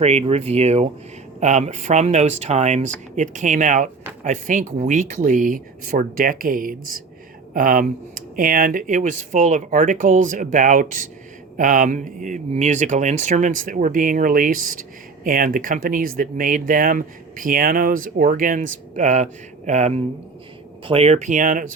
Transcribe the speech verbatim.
Trade Review. Um, from those times, it came out, I think, weekly for decades. Um, and it was full of articles about um, musical instruments that were being released and the companies that made them, pianos, organs, uh, um, player pianos,